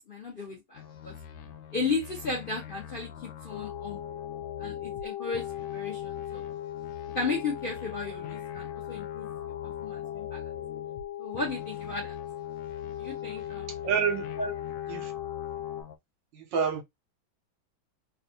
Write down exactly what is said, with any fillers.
It might not be always bad, but a little self-doubt can actually keep someone humble, and it encourages preparation. So it can make you careful about your risk and also improve your performance when balanced. So what do you think about that? Do you think um Um, if if I'm